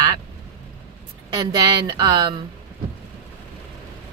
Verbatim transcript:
that. And then, um,